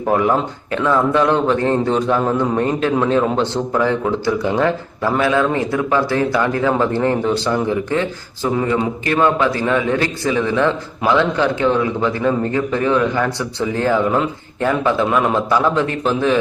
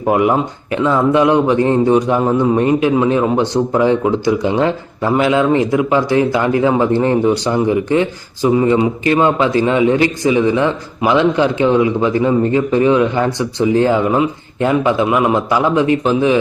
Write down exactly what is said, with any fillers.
போடலாம். ஏன்னா அந்த அளவுக்கு பார்த்தீங்கன்னா இந்த ஒரு சாங் வந்து மெயின்டைன் பண்ணி ரொம்ப சூப்பராக கொடுத்துருக்காங்க. நம்ம எல்லாருமே எதிர்பார்த்தையும் தாண்டி தான் பார்த்தீங்கன்னா இந்த ஒரு சாங் இருக்குது. ஸோ மிக முக்கியமாக பார்த்தீங்கன்னா லிரிக்ஸ் எழுதுன மதன் கார்கே அவர்களுக்கு பார்த்தீங்கன்னா மிகப்பெரிய ஒரு ஹேண்ட்ஸ்அப் சொல்லியே ஆகணும். ஏன்னு பார்த்தோம்னா நம்ம தளபதி இப்போ வந்து